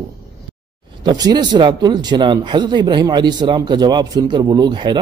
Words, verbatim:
तफसीर सिरातुल जिनान, हज़रत इब्राहीम अलैहिस्सलाम का जवाब सुनकर वो लोग हैरान